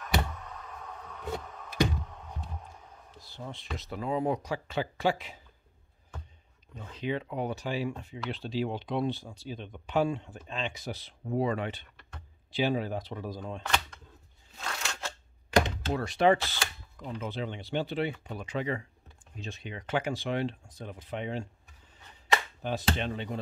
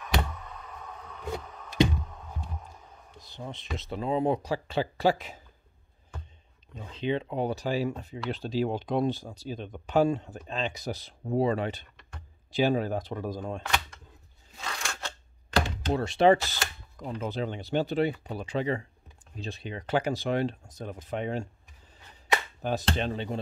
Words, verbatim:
So it's just a normal click, click, click. You'll hear it all the time if you're used to DeWalt guns. That's either the pin or the axis worn out. Generally that's what it is anyway. Motor starts, gun does everything it's meant to do, pull the trigger, you just hear a clicking sound instead of a firing. That's generally going to